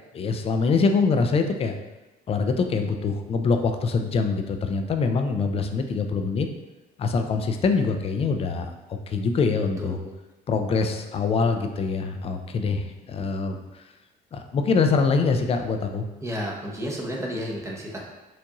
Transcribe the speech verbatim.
ya selama ini sih aku ngerasa itu kayak olahraga tuh kayak butuh ngeblok waktu sejam gitu. Ternyata memang lima belas menit, tiga puluh menit asal konsisten juga kayaknya udah oke okay juga ya untuk progres awal gitu ya. Oke okay deh. Uh, mungkin ada saran lagi gak sih Kak buat aku? Ya kuncinya sebenarnya tadi ya intensitas.